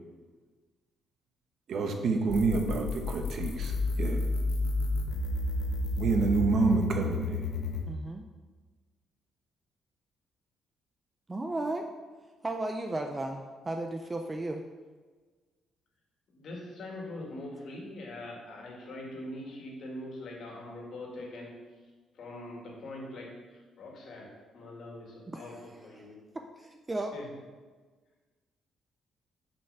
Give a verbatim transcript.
Y'all speak with me about the critiques, yeah. We in the new moment covenant. Mm-hmm. All right. How about you, Radhan? How did it feel for you? This time it was more free. Uh, I tried to initiate the notes like I'm robotic, and from the point like Roxanne, my love is so powerful for you. Yeah.